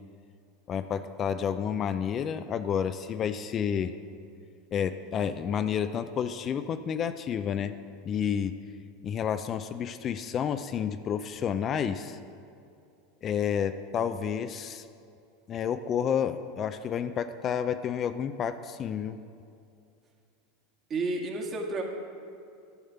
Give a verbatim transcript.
vai impactar de alguma maneira. Agora, se vai ser é, é, maneira tanto positiva quanto negativa, né? E em relação à substituição assim de profissionais, é, talvez é, ocorra, eu acho que vai impactar, vai ter um, algum impacto sim, viu? E, e no seu trampo